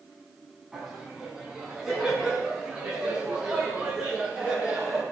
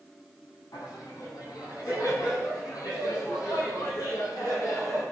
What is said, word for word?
(no speech)